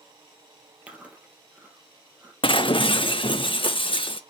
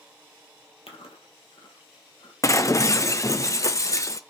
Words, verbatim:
(no speech)